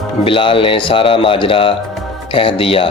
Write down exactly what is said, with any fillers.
बिलाल ने सारा माजरा कह दिया।